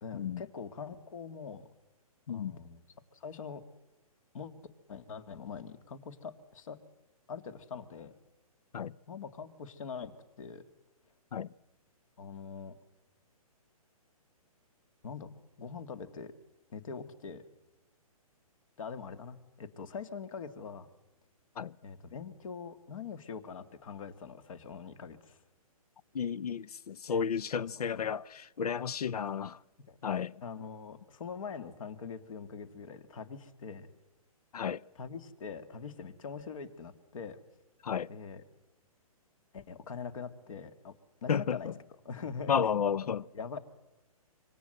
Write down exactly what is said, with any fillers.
ね、うん、結構観光も、あうん。の、さ最初の、もっとね何年も前に観光した、した、ある程度したので、はい。あんま観光してなくて、はい。あの、なんだろう、ご飯食べて、寝て起きて、であ、でもあれだな。えっと、最初のにかげつは、はい。えっと、勉強、何をしようかなって考えてたのが最初のにかげつ。いい、いいですね。そういう時間の使い方が羨ましいな。はい。あの、その前のさんかげつ、よんかげつぐらいで旅して、はい。旅して、旅してめっちゃ面白いってなって、はい。で、えーお金なくなって、あ、なくなってはないんですけど、まあまあまあまあ。やばい。